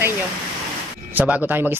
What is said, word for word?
Sa inyo. So bago tayo mag